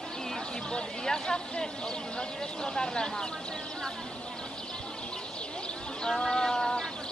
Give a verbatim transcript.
Y, y podrías hacer, o si no quieres frotar la mano. Uh,